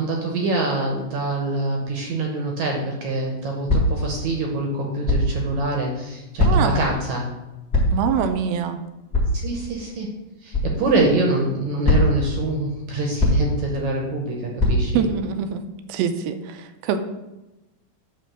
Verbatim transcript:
Andato via dalla piscina di un hotel perché davo troppo fastidio con il computer, il cellulare, cioè in Ah, vacanza. mamma mia. Sì, sì, sì. Eppure io non, non ero nessun presidente della Repubblica, capisci? Sì, sì. Cap-